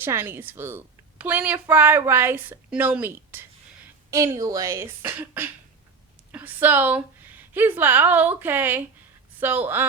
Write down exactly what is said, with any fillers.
Chinese food. Plenty of fried rice, no meat. Anyways, so he's like, oh, okay. So, um.